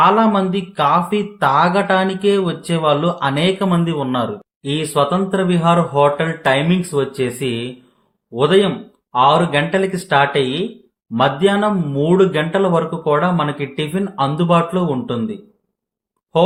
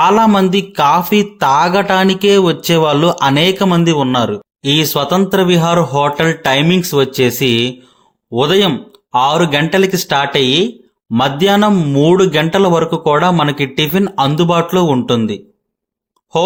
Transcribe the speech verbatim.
చాలా మంది కాఫీ తాగటానికే వచ్చేవాళ్ళు అనేక మంది ఉన్నారు. ఈ స్వతంత్ర విహార్ హోటల్ టైమింగ్స్ వచ్చేసి ఉదయం ఆరు గంటలకి స్టార్ట్ అయ్యి మధ్యాహ్నం మూడు గంటల వరకు కూడా మనకి టిఫిన్ అందుబాటులో ఉంటుంది.